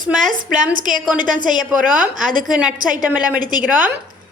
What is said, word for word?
Christmas plums cake கொண்டு தான் செய்ய போகிறோம். அதுக்கு நட்ஸ் ஐட்டம் எல்லாம் எடுத்துக்கிறோம்.